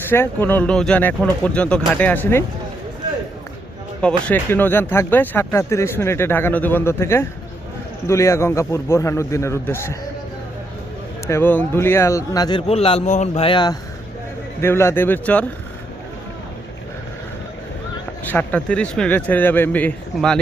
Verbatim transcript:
কোনো নৌযান এখনো পর্যন্ত ঘাটে আসেনি। অবশ্যই একটি নৌযান থাকবে সাতটা তিরিশ মিনিটে ঢাকা নদীবন্দর থেকে দুলিয়া গঙ্গাপুর বোরহানুদ্দিনের উদ্দেশ্যে। এবং দুলিয়া নাজিরপুর লালমোহন ভায়া দেউলা দেবীর চর সাতটা তিরিশ মিনিটে ছেড়ে যাবে এমবি মানি।